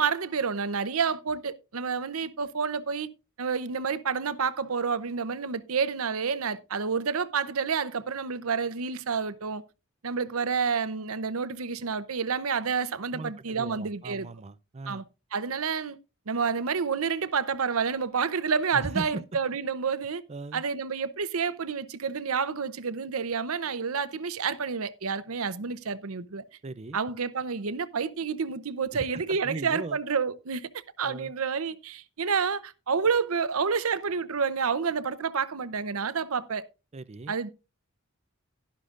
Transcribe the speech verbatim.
மறந்து போயிரும். நான் நெறைய போட்டு நம்ம வந்து இப்போ ஃபோன்ல போய் நம்ம இந்த மாரி படம் தான் பார்க்க போறோம் அப்படின்ற மாரி நம்ம தேடுனாலே, நான் அத ஒரு தடவ பார்த்துட்டாலே அதுக்கப்புறம் நம்மளுக்கு வர ரீல்ஸ் ஆகட்டும், நம்மளுக்கு வர ம், அந்த நோட்டிஃபிகேஷன் ஆகட்டும், எல்லாமே அத சம்மந்தப்படுத்தி சம்மந்தப்பட்டதே தான் வரும். வந்துகிட்டே இருக்கும். ஆமாமா. ஆ. ஆமா. அதனால நம்ம அது மாரி ஒன்று, இரண்டு பார்த்தா பரவால்ல. நம்ம பார்க்குறது எல்லாமே அதுதான் இருக்கு அப்படின்னும்போது, அ. அதை நம்ம எப்படி சேவ் பண்ணி வச்சுக்கிறது, ஞாபகம் வச்சுக்கிறதுன்னு தெரியாம நான் எல்லாத்தையுமே ஷேர் பண்ணிருவேன். யாருக்குமே என் ஹஸ்பண்டுக்கு ஷேர் பண்ணி விட்டுருவேன். சரி. அவங்க கேட்பாங்க, "என்ன பைத்தியம் கீத்தியம் முத்தி போச்சா? எதுக்கு எனக்கு ஷேர் ஐயய்யோ! பண்ற?" அ. அப்படின்ற மாரி. ஏன்னா, அவ்ளோ பெ அவ்ளோ ஷேர் பண்ணி விட்டுருவேங்க. அவங்க அந்த படத்தலாம் பார்க்க மாட்டாங்க. நான் தான் பார்ப்பேன். சரி. அது